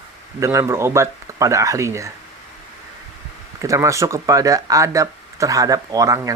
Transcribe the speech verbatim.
dengan berobat kepada ahlinya. Kita masuk kepada adab terhadap orang yang